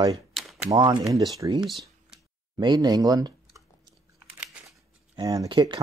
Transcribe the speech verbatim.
by Mon Industries, made in England, and the kit comes